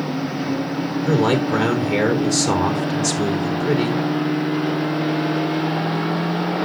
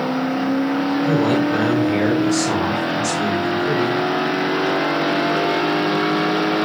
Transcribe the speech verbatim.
Her light brown hair was soft and smooth and pretty.